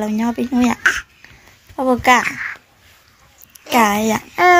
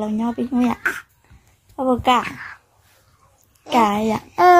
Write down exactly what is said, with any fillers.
làm nhau bên nuôi ạ. Không có cả cả ạ.